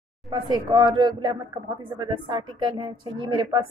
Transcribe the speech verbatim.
पास एक और गुलाम अहमद का बहुत ही ज़बरदस्त आर्टिकल है। अच्छा, ये मेरे पास